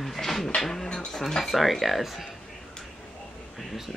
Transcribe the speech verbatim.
Outside. Sorry guys.